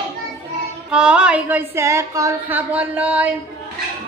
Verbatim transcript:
অ আহি গৈছে কল খাবলৈ।